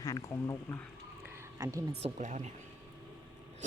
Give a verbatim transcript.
อาหารของนกเนาะอันที่มันสุกแล้วเนี่ย